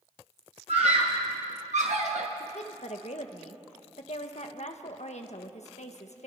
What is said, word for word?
The kids would agree with me, but there was that wrathful Oriental with his face as